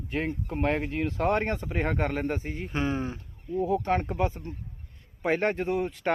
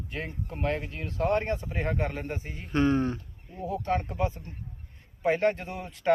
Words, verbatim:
Zinc magazine ਸਾਰੀਆਂ ਸਪਰੇਹਾਂ ਕਰ ਲੈਂਦਾ ਸੀ ਜੀ। ਉਹ ਕਣਕ ਬਸ ਪਹਿਲਾਂ ਜਦੋਂ